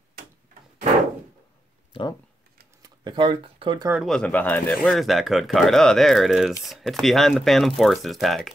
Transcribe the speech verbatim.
Oh, the card, code card wasn't behind it. Where's that code card? Oh, there it is. It's behind the Phantom Forces pack.